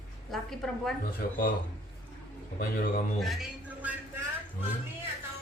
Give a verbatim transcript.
Laki perempuan? Mas siapa? Siapa yang nyuruh kamu? Dari keluarga, suami hmm? atau